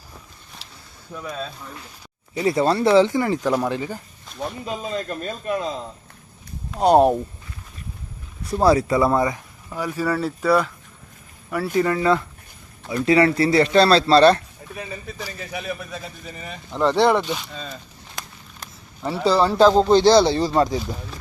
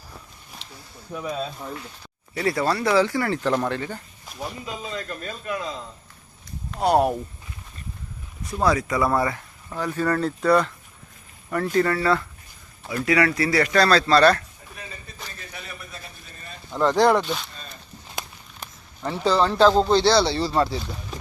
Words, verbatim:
ಎಲ್ಲಿತ ಒಂದು ಹಲಸಿನ ಹಣ್ಣು ಇತ್ತಲ್ಲ ಮಾರ ಇಲ್ಲಿಗ ಒಂದಲ್ಲ ನಾಯಕ ಮೇಲ್ಕಾಣ ಆವು ಸುಮಾರು ಇತ್ತಲ್ಲ ಮಾರ ಹಲಸಿನ ಹಣ್ಣು ಇತ್ತು ಅಂಟಿನ ಹಣ್ಣು ಅಂಟಿನ ಹಣ್ಣು ತಿಂದು ಎಷ್ಟು ಟೈಮ್ ಆಯ್ತು ಮಾರ ಅಲ್ಲ ಅದೇ ಹೇಳದ್ದು ಅಂಟು ಅಂಟಾಕೋಕ್ಕೂ ಇದೆ ಅಲ್ಲ ಯೂಸ್ ಮಾಡ್ತಿದ್ದು